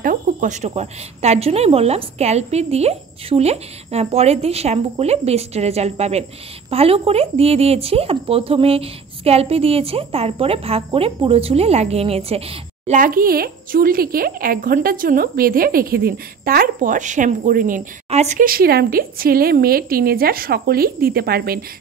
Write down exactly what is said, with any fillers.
টাও খুব কষ্টকর। তার জন্যই বললাম স্ক্যাল্পে দিয়ে শুলে পরের দিন শ্যাম্পু করলে বেস্ট রেজাল্ট পাবেন। ভালো করে দিয়ে দিয়েছি, প্রথমে স্ক্যাল্পে দিয়েছে, তারপরে ভাগ করে পুরো চুলে লাগিয়ে নিয়েছে। লাগিয়ে চুলটিকে এক ঘন্টার জন্য বেঁধে রেখে দিন, তারপর শ্যাম্পু করে নিন। আজকের সিরামটি ছেলে মেয়ে টিনেজার সকলেই দিতে পারবেন।